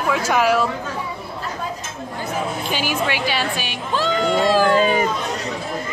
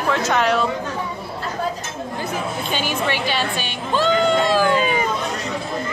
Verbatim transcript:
Poor child. Kenny's breakdancing. Woo!